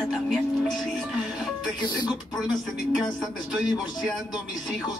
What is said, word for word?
También. Sí. De que tengo problemas en mi casa, me estoy divorciando, mis hijos.